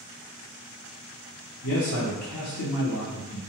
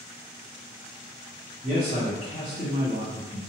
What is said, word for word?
Yes, I will cast in my lot with him.